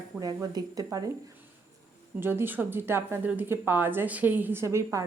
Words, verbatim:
করে একবার দেখতে পারেন। যদি সবজিটা আপনাদের ওদিকে পাওয়া যায় সেই হিসেবেই